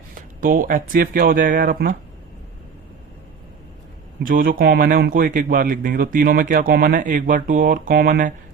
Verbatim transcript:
तो H C F क्या हो जाएगा यार अपना, जो जो कॉमन है उनको एक एक बार लिख देंगे। तो तीनों में क्या कॉमन है, एक बार टू और कॉमन है,